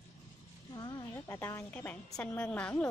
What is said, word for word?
Đó, rất là to nha các bạn, xanh mơn mởn luôn.